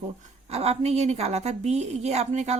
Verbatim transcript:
अब आपने ये निकाला था बी, ये आपने निकाला